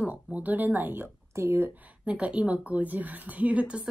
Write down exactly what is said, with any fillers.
も戻れないよっていう、なんか今こう自分で言うとす